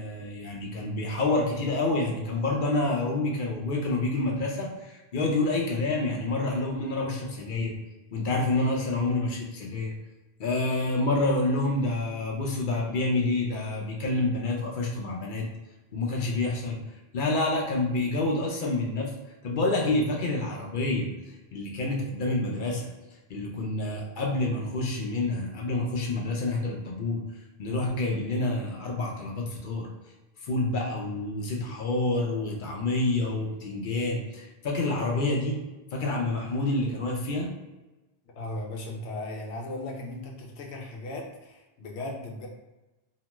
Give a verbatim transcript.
يعني كان بيحور كتير قوي، يعني كان برضه انا امي كان وابويا كانوا بيجوا المدرسه يقعد يقول اي كلام. يعني مره قال لهم ان انا بشرب سجاير، وانت عارف ان انا اصلا عمري ما شربت سجاير. آه مره يقول لهم ده بصوا ده بيعمل ايه، ده بيكلم بنات وقفشته مع بنات وما كانش بيحصل. لا لا لا، كان بيجود اصلا من نفسه. طب بقول لك ايه، فاكر العربيه اللي كانت قدام المدرسه، اللي كنا قبل ما نخش منها، قبل ما نخش المدرسه نحضر الطابور، نروح جايبين لنا اربع طلبات فطار، فول بقى وزيت حار وطعميه وبتنجان؟ فاكر العربيه دي؟ فاكر عم محمود اللي كان واقف فيها؟ اه يا باشا، انت يعني عايز اقول لك ان انت بتفتكر حاجات بجد بجد.